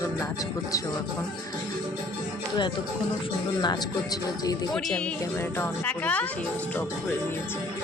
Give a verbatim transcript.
নাচ করছে এখন। তো এতক্ষণও সুন্দর নাচ করছিল, যেই দেখেছি আমি ক্যামেরাটা অন করেছি সেই স্টপ করে দিয়েছি।